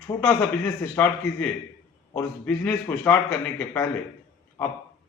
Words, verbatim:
छोटा सा business start कीजिए और उस बिजनेस को स्टार्ट करने के पहले आप